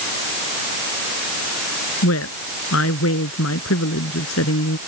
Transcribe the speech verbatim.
Well, I waived my privilege of setting you